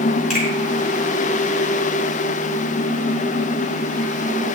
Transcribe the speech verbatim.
(no speech)